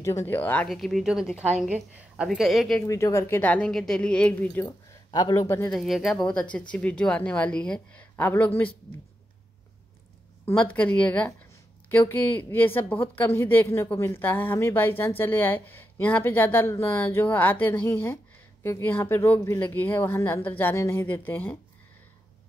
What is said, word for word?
Video में आगे की वीडियो में दिखाएंगे। अभी का एक एक वीडियो करके डालेंगे, डेली एक वीडियो। आप लोग बने रहिएगा, बहुत अच्छी अच्छी वीडियो आने वाली है। आप लोग मिस मत करिएगा, क्योंकि ये सब बहुत कम ही देखने को मिलता है। हम ही बाई चांस चले आए, यहाँ पे ज़्यादा जो है आते नहीं हैं, क्योंकि यहाँ पे रोक भी लगी है, वहाँ अंदर जाने नहीं देते हैं।